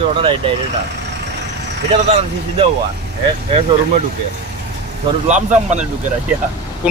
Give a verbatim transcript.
ওটা right direct না এটা তো তারা সিসি দেওয়া এ শোরুমে ঢুকে শোরুম লামসাম মানে ঢুকে রাখিয়া